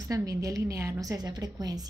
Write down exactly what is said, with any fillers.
también de alinearnos a esa frecuencia.